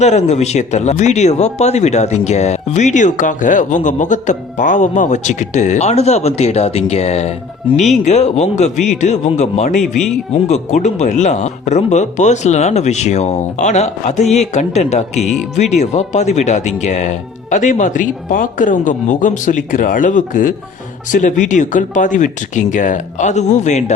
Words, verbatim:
அந்தரங்க விஷயத்தெல்லாம் வீடியோவா பதிவிடாதீங்க. வீடியோக்காக உங்க முகத்தை பாவமா வச்சுக்கிட்டு அனுதாபம் தேடாதீங்க. நீங்க உங்க வீடு, உங்க மனைவி, உங்க குடும்பம் எல்லாம் ரொம்ப பர்சனலான விஷயம். ஆனா அதையே கண்டென்ட் ஆக்கி வீடியோவா பதிவிடாதீங்க. அதே மாதிரி பாக்குறவங்க முகம் சுளிக்கிற அளவுக்கு சில வீடியோக்கள் பதிவிட்டிருக்கீங்க, அதுவும் வேண்டாம்.